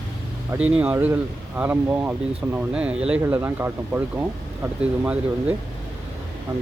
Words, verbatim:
அடினி அழுகல் ஆரம்பம் அப்படின்னு சொன்ன உடனே இலைகளில் தான் காட்டும் பழுக்கும். அடுத்து இது மாதிரி வந்து